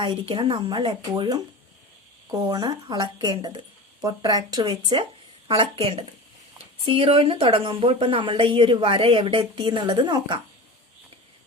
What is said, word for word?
ആയിരിക്കണം നമ്മൾ എപ്പോഴും കോണ് അളക്കേണ്ടത്, പ്രൊട്രാക്ടർ വെച്ച് അളക്കേണ്ടത്. സീറോയിൽ നിന്ന് തുടങ്ങുമ്പോൾ ഇപ്പം നമ്മളുടെ ഈ ഒരു വര എവിടെ എത്തി എന്നുള്ളത് നോക്കാം.